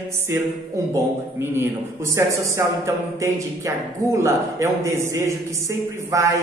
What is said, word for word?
ser um bom menino. O sexo social então entende que a gula é um desejo que sempre vai